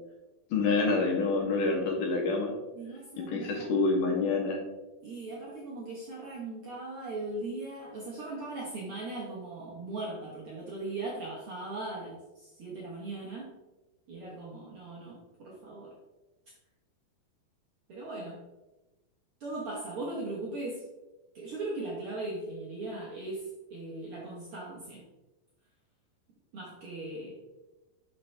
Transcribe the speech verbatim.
Nada, de no no levantarte de la cama Dios y pensás: santo. "Uy, mañana". Y aparte como que ya arrancaba el día, o sea, ya arrancaba la semana como muerta, porque al otro día trabajaba a las siete de la mañana y era como, no, no, por favor. Pero bueno, todo pasa, vos no te preocupes. que- Yo creo que la clave de ingeniería es eh, la constancia, más que